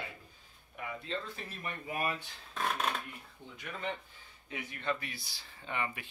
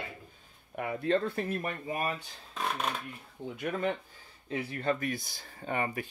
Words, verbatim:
Uh, the other thing you might want, if you want to be legitimate, is you have these, um, the